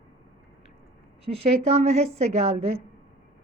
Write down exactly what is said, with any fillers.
Şimdi şeytan ve hesse geldi.